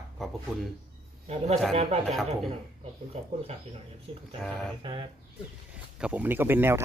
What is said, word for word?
ขอบพระคุณอาจารย์นะครับผมขอบคุณขอบคุณครับพี่น้องครับกับผมอันนี้ก็เป็นแนว